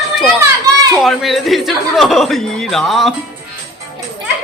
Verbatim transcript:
চড় মেরে দিয়েছে পুরো। ই রাম